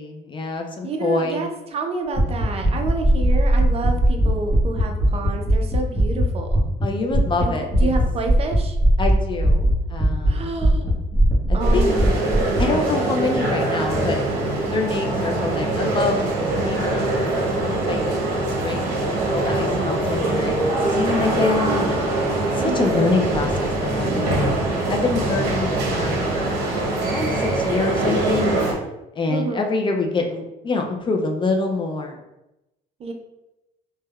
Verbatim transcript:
Yeah, some You koi. yes, tell me about that. I wanna hear. I love people who have ponds. They're so beautiful. Oh, you would love And it. do you have It's koi fish? I do. Um, I think I don't know how many right now, but their names are so like I love like like oh that is See, again, it's such a learning process for me. I've been learning this for like six years, I think. And Mhm. every year we get, you know, improve a little more. Ye